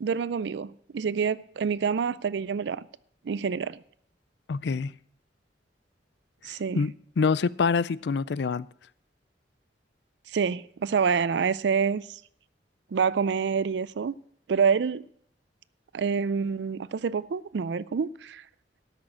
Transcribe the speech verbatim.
duerme conmigo y se queda en mi cama hasta que yo me levanto, en general. Ok. Sí, N- No se para si tú no te levantas. sí, o sea, bueno, a veces va a comer y eso, pero él, em, hasta hace poco, no, a ver, ¿cómo?